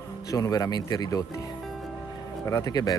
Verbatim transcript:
sono veramente ridotti. Guardate che bello.